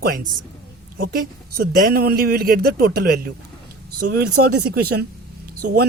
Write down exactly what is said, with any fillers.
coins. Okay, so then only we will get the total value. So we will solve this equation. So one